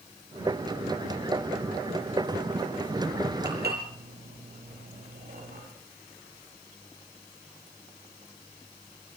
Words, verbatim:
(no speech)